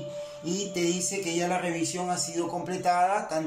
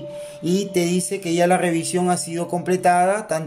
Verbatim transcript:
y te dice que ya la revisión ha sido completada tanto